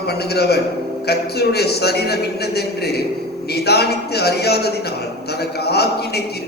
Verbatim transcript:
பண்ணுகிறவன் கர்த்தருடைய சரீரம் இன்னதென்று நிதானித்து அறியாததினால் தனக்கு ஆக்கினை